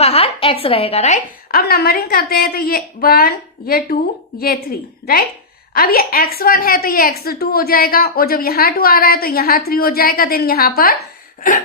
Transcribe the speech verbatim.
बाहर एक्स रहेगा, राइट। अब नंबरिंग करते हैं तो ये वन, ये टू, ये थ्री, राइट। अब ये एक्स वन है तो ये एक्स टू हो जाएगा, और जब यहाँ टू आ रहा है तो यहाँ थ्री हो जाएगा, देन यहाँ पर